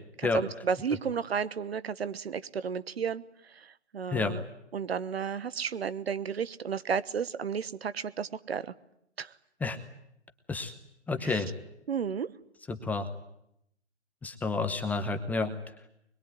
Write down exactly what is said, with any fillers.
Kannst auch Ja. 'n bisschen Basilikum noch reintun, ne? Kannst ja 'n bisschen experimentieren. Äh, Ja. und dann, äh, hast du schon dein dein Gericht. Und das Geilste ist, am nächsten Tag schmeckt das noch geiler. Okay. Mhm. Super. Das daraus schon erhalten, ja.